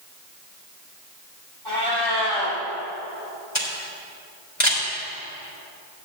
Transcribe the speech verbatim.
(no speech)